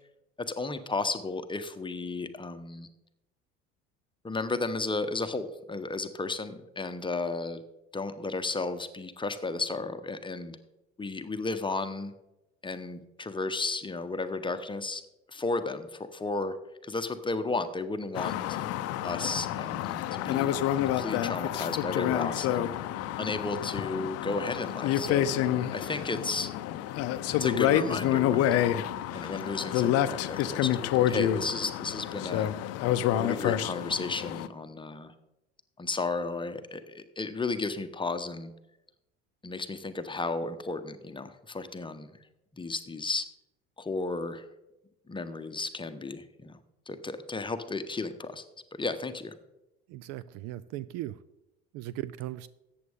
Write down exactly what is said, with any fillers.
That's only possible if we um, remember them as a as a whole, as, as a person, and uh, don't let ourselves be crushed by the sorrow. And, and we we live on and traverse, you know, whatever darkness for them, for for because that's what they would want. They wouldn't want us um, to And I was be wrong about completely that. It's traumatized by flipped their around. loss So and unable to go ahead in life. you're So facing, I think it's uh, so it's a the good right is going reminder away, when, when losing the something like left that is coming to, toward hey, you. this is this has been a So I was wrong really at great first. conversation on uh, on sorrow. I, it, it really gives me pause, and it makes me think of how important, you know, reflecting on these these core memories can be, you know, to, to, to help the healing process. But yeah, thank you. Exactly. Yeah. Thank you. It was a good conversation.